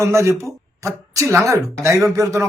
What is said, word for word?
ఉందా చెప్పు? పచ్చి లంగడు. దైవం పేరుతో